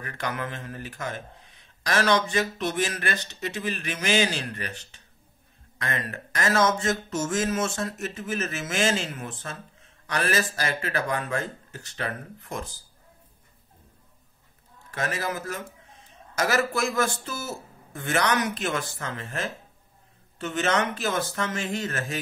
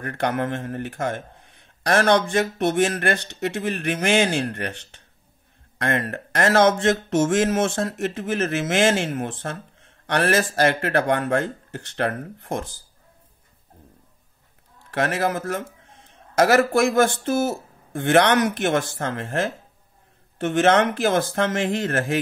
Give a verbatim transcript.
कामा में हमने लिखा है an object to be in rest it will remain in rest and an object to be in motion it will remain in motion unless acted upon by external force. कहने का मतलब अगर कोई वस्तु विराम की अवस्था में है तो विराम की अवस्था में ही रहेगी।